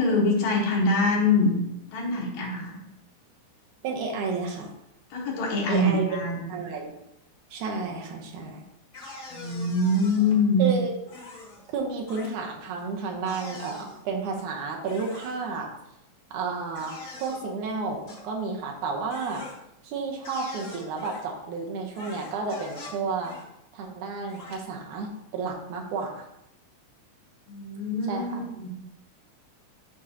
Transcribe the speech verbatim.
คือวิจัยทางด้านด้านไหนกันคะเป็น เอ ไอ เลยค่ะก็คือตัว เอ ไอ ทำงานอะไรใช่ค่ะใช่คือคือมีพื้นฐานทั้งทางด้านเอ่อเป็นภาษาเป็นรูปภาพเอ่อพวกซิกแนลก็มีค่ะแต่ว่าที่ชอบจริงๆแล้วแบบเจาะลึกในช่วงเนี้ยก็จะเป็นพวกทางด้านภาษาเป็นหลักมากกว่าใช่ค่ะ